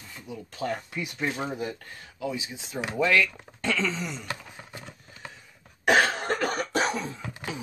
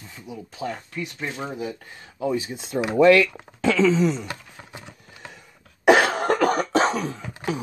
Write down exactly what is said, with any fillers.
little piece of paper that always gets thrown away.